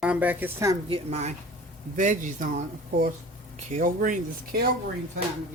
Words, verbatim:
I'm back. It's time to get my veggies on. Of course, kale greens. It's kale green time.